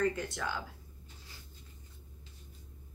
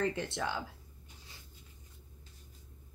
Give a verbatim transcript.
Very good job.